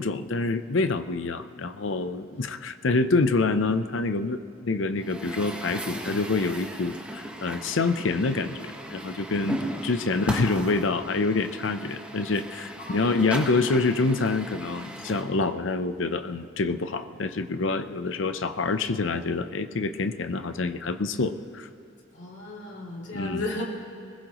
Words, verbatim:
种，但是味道不一样。然后但是炖出来呢，它那个味那个那个，比如说排骨，它就会有一股呃香甜的感觉，然后就跟之前的那种味道还有点差距。但是你要严格说是中餐，可能像我老婆她会觉得嗯这个不好，但是比如说有的时候小孩吃起来觉得哎这个甜甜的好像也还不错。哦，这样子。